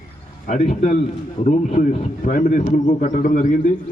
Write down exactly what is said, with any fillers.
Additional rooms primary school కు కట్టడం జరిగింది.